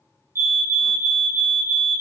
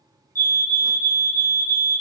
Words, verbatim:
(no speech)